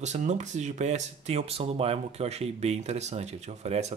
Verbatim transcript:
você não precisa de G P S, tem a opção do Waymo que eu achei bem interessante. Ele te oferece